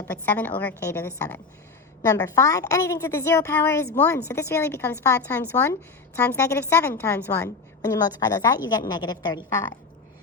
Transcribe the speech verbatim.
put seven over k to the seven. Number five, anything to the zero power is one. So this really becomes five times one times negative seven times one. When you multiply those out, you get negative thirty-five.